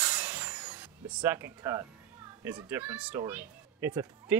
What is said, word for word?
The second cut is a different story. It's a